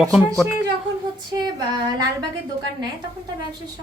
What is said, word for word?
যখন যখন হচ্ছে লালবাগের দোকান নেয় তখন তার ব্যবসার